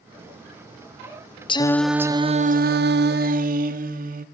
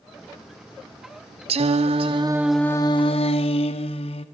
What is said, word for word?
Time